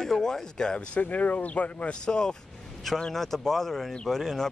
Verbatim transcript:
You're a wise guy. I was sitting here over by myself, trying not to bother anybody and not